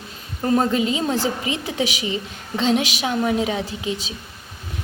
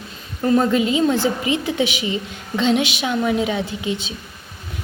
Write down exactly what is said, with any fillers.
उमगली मज प्रीत तशी घनश्याम आणि राधिकेची.